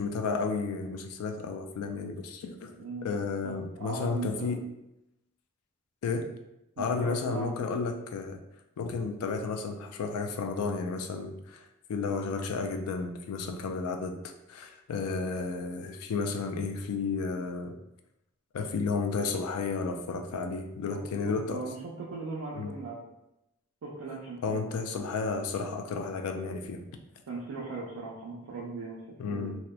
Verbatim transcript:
متابع قوي مسلسلات او افلام يعني بس آه مثلا كان في ايه عربي مثلا ممكن اقول لك آه ممكن تابعت مثلا شويه حاجات في رمضان يعني مثلا في اللي هو شغال شقه جدا في مثلا كامل العدد آه في مثلا ايه في آه في اللي هو منتهي الصلاحيه لو اتفرجت عليه دلوقتي يعني دلوقتي اه أكتر. شفت كل دول ما عدا كامل مم. العدد. شفت لام اه شمسية. منتهي الصلاحيه صراحه اكتر واحد عجبني يعني فيهم. تمثيله حلو بصراحة محمد فراج بيمثل حلو. مم.